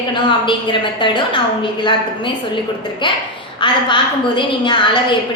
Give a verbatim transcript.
அப்படிங்கிற மெத்தடும் நான் உங்களுக்கு எல்லாத்துக்குமே சொல்லி கொடுத்துருக்கேன். அதை பார்க்கும்போதே நீங்கள் அளவு எப்படி